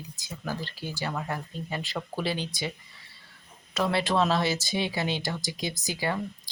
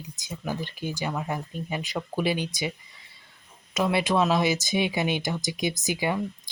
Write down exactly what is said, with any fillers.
দিচ্ছি আপনাদেরকে যে আমার হেল্পিং হ্যান্ড সব খুলে নিচ্ছে। টমেটো আনা হয়েছে, এখানে এটা হচ্ছে ক্যাপসিকাম,